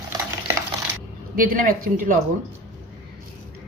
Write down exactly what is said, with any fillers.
দিয়ে দিলাম এক চিমটি লবণ,